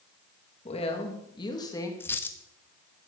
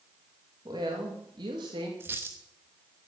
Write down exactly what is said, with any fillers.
Well, you'll see.